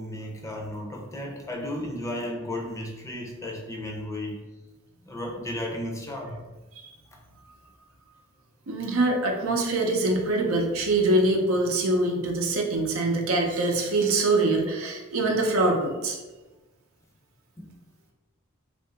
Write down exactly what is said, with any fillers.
Make a note of that. I do enjoy a good mystery, especially when we the writing is sharp. Mm, her atmosphere is incredible. She really pulls you into the settings, and the characters feel so real, even the flawed ones.